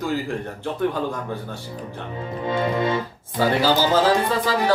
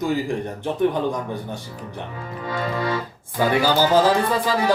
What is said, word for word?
তৈরি হয়ে যান, যতই ভালো গান বাজনা শিখুন যান। সারে গা মা পা ধা নি সা সা নি